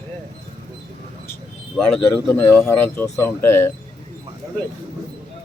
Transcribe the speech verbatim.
ఇవాళ జరుగుతున్న వ్యవహారాలు చూస్తూ ఉంటే